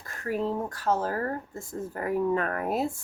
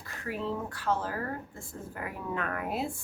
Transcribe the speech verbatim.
cream color. This is very nice.